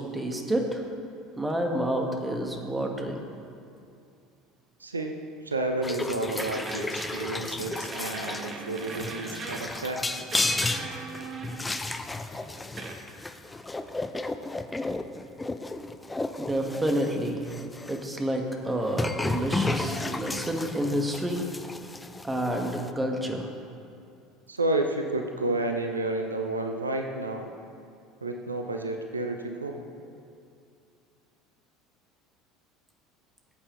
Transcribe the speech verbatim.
Taste it. My mouth is watering. See, travel is not about destination and living in present. Definitely. It's like a delicious lesson in history and culture. So, if you could go anywhere in the world right now with no budget, where would you go?